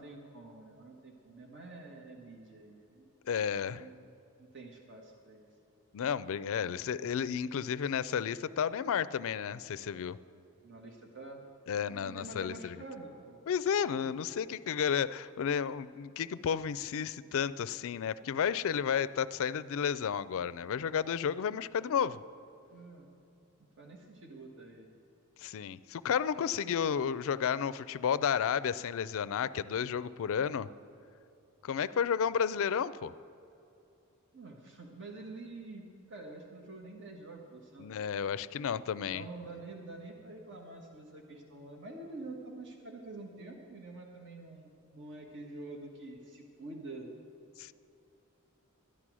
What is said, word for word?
tem como, não tem como. Minha mãe é, é mídia. É. Não, não tem espaço pra isso. Não, é, ele, ele, inclusive nessa lista tá o Neymar também, né? Não sei se você viu. Na lista tá. É, na nossa lista de. Pois é, não, não sei o que que agora, o que que o povo insiste tanto assim, né? Porque vai, ele vai estar tá saindo de lesão agora, né? Vai jogar dois jogos e vai machucar de novo. Hum, não faz nem sentido botar ele. Sim. Se o cara não conseguiu jogar no futebol da Arábia sem lesionar, que é dois jogos por ano, como é que vai jogar um Brasileirão, pô? Mas ele, cara, eu acho que não jogou nem dez jogos, professor. É, eu acho que não também. Não dá nem, dá nem pra reclamar sobre essa questão lá. Mas ele já tá machucado faz um tempo. O Neymar também não, não é aquele jogador que se cuida